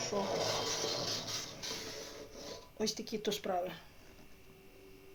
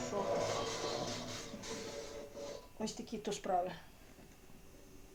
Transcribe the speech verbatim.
що ось такі то справи.